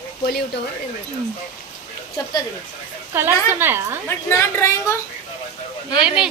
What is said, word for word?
Pollute చెప్తుంది. Colours ఉన్నాయా? But నా డ్రాయింగ్ ఏమి